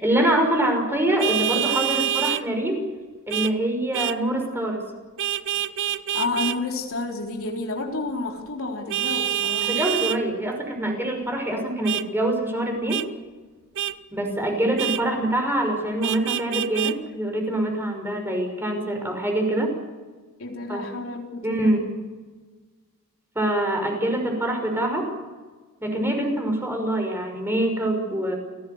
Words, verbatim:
اللي انا اعرفها العراقيه اللي برضه حضرت فرح نريم اللي هي نور ستارز. اه نور ستارز دي جميله برضو، مخطوبه وهتتجوز خلاص. هتتجوز قريب، هي اصلا كانت مأجله الفرح، هي اصلا كانت هتتجوز في شهر اتنين بس أجلت الفرح بتاعها علشان مامتها تعبت جامد. هي اوريدي مامتها عندها زي كانسر او حاجه كده. ايه ده، ف... لا حول ولا قوه الا بالله. مم. فأجلت الفرح بتاعها، لكن هي بنت ما شاء الله يعني ميك اب و...